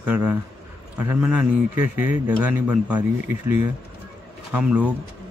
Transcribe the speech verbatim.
कर रहे हैं। असल में ना नीचे से जगह नहीं बन पा रही है, इसलिए हम लोग